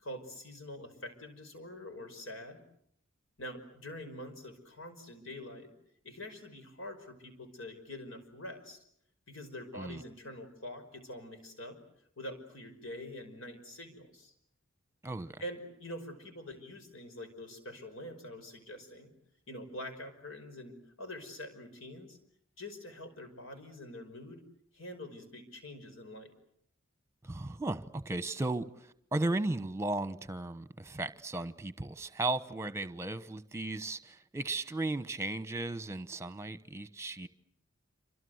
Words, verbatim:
called seasonal affective disorder, or SAD. Now, during months of constant daylight, it can actually be hard for people to get enough rest because their body's Mm. internal clock gets all mixed up without clear day and night signals. Okay. And, you know, for people that use things like those special lamps I was suggesting, you know, blackout curtains and other set routines, just to help their bodies and their mood handle these big changes in light. Huh. Okay. So, are there any long-term effects on people's health where they live with these extreme changes in sunlight each year?